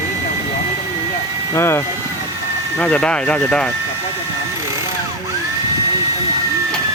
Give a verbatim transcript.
เออน่าจะได้น่าจะได้